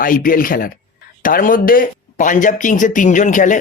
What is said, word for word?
IPL খেলার। তার মধ্যে পাঞ্জাব কিংসের তিনজন খেলে,